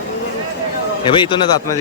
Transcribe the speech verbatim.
हे भाई इथूनच आतमध्ये